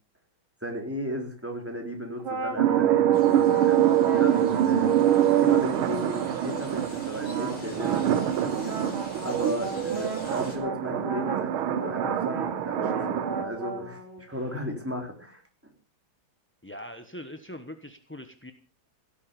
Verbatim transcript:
Seine Ehe ist es, glaube ich, wenn er die benutzt und dann einfach seine Hände also, ich konnte gar nichts machen. Ja, es ist, ist schon wirklich ein cooles Spiel.